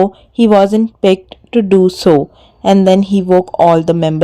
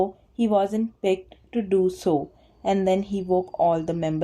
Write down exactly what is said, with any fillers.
he wasn't picked to do so, and then he woke all the members